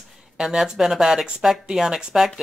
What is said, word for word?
And that's been about Expect the Unexpected.